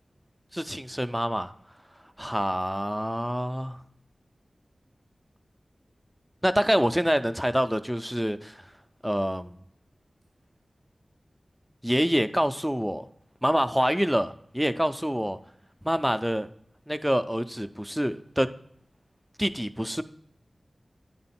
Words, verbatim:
是亲生妈妈。哈，那大概我现在能猜到的就是，呃，爷爷告诉我妈妈怀孕了，爷爷告诉我妈妈的那个儿子不是的弟弟不是